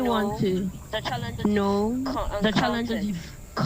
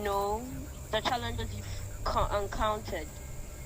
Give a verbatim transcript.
No. Want to. The challenge. No. Con- the challenge is